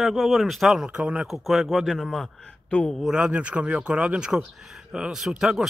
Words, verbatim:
Ja govorim stalno kao neko ko je godinama tu u Radničkom i oko Radničkog, su ta